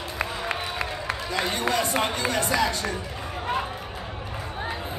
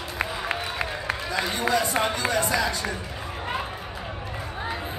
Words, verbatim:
That U S on U S action.